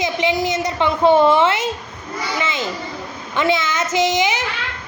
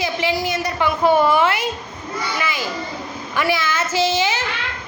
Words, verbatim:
પ્લેનની અંદર પંખો હોય નહીં. અને આ છે એ